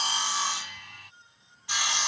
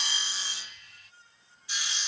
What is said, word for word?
(no speech)